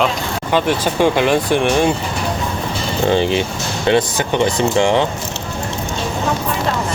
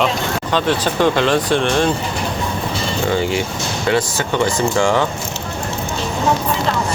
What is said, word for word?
아, 카드 체크 밸런스는 어, 여기 밸런스 체크가 있습니다.